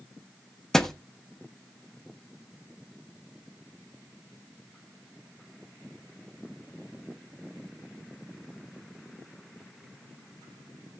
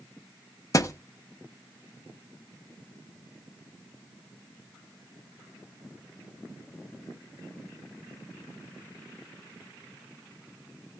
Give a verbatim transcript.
(no speech)